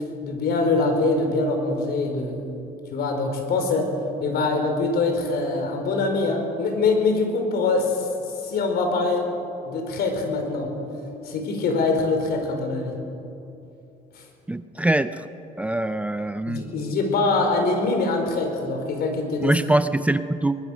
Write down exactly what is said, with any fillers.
de bien le laver, de bien le ranger, de, tu vois. Donc je pense qu'il va, il va plutôt être euh, un bon ami. Hein. Mais, mais, mais du coup, pour, euh, si on va parler de traître maintenant, c'est qui qui va être le traître à ton avis? Le traître. Euh... Je, je dis pas un ennemi, mais un traître. Genre quelqu'un qui te dit. Moi, je pense que c'est le couteau.